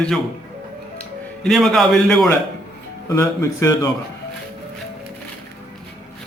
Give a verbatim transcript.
ഇനി നമുക്ക് അവിലിൻ്റെ കൂടെ ഒന്ന് മിക്സ് ചെയ്തിട്ട് നോക്കാം.